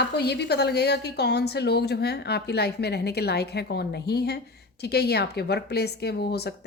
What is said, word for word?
आपको ये भी पता लगेगा कि कौन से लोग जो हैं आपकी लाइफ में रहने के लायक हैं, कौन नहीं है। ठीक है, ये आपके वर्क प्लेस के वो हो सकते हैं।